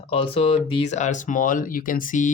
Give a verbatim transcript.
Also these are small, you can see